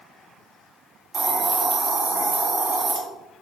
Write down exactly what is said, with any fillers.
(no speech)